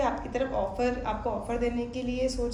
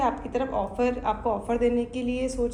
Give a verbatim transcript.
आपकी तरफ ऑफ़र आपको ऑफ़र देने के लिए सोच